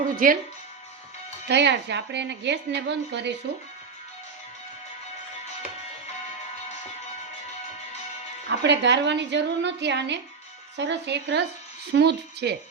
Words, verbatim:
આપણું જેલ તૈયાર છે. આપણે એને ગેસને બંધ કરીશું. આપણે ગાળવાની જરૂર નથી. આને સરસ એકરસ સ્મૂથ છે.